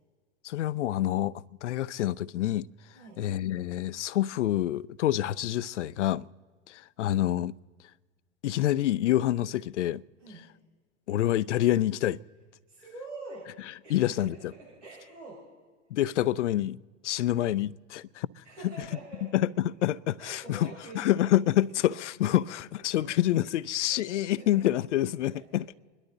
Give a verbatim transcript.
それはもう、あの、大学生の時に、はい。ええ、祖父、当時はちじゅっさいが、あの、いきなり夕飯の席で、はい。「俺はイタリアに行きたい」ってすごい。言い出したんですよ。ほう。で、二言目に「死ぬ前に」って。もう、そう、もう食事の席シーンってなってですね。